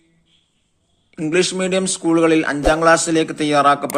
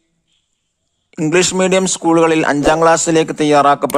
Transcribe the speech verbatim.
English medium സ്കൂളുകളിൽ അഞ്ചാം ക്ലാസ്സിലേക്ക് തയ്യാറാക്കപ്പെട്ട